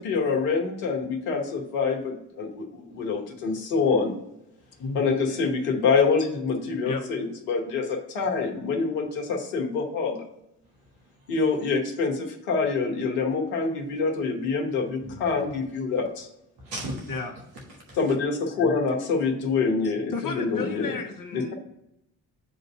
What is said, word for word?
pay our rent and we can't survive without it and so on. Mm-hmm. And like I say, we could buy all these material yep. things, but there's a time when you want just a simple hug. Your, your expensive car, your, your limo can't give you that, or your B M W can't give you that. Yeah. Somebody else support and that's how we're doing, yeah. So for the billionaires and